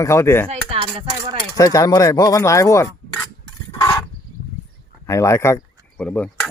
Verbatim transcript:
เขาเตี๋ยใส่จานกับใส่บ่ได้ใส่จานบ่ได้เพราะมันหลายพวดให้หลายคักปวดเบิ่ง